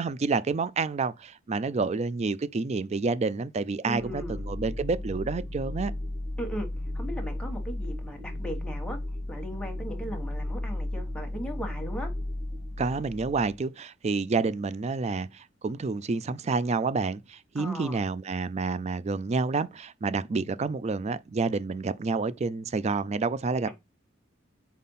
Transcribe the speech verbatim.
Hông chỉ là cái món ăn đâu, mà nó gợi lên nhiều cái kỷ niệm về gia đình lắm, tại vì ai cũng đã từng ngồi bên Ừm. cái bếp lửa đó hết trơn á. Ừm, ừm, hông biết là bạn có một cái dịp mà đặc biệt nào á, mà liên quan tới những cái lần bạn làm món ăn này chưa? Mà bạn cứ nhớ hoài luôn á? Có, mình nhớ hoài chứ. Thì gia đình mình á là cũng thường xuyên sống xa nhau á bạn, hiếm khi Ờ. nào mà mà mà gần nhau lắm. Mà đặc biệt là có một lần á, gia đình mình gặp nhau ở trên Sài Gòn này, đâu có phải là gặp